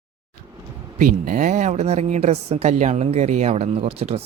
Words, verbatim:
പിന്നെ അവിടെ നിന്ന് ഇറങ്ങി ഡ്രസ്സും കല്യാണിലും കയറി അവിടെ നിന്ന് കുറച്ച് ഡ്രസ്സ്